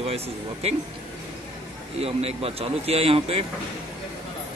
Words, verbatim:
Device is working. ये हमने एक बार चालू किया यहाँ पे।